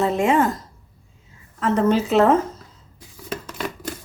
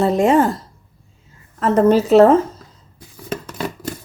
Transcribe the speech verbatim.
இல்லையா அந்த மில்கில்